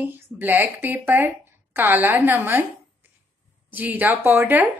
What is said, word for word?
black pepper, काला नमक, जीरा पाउडर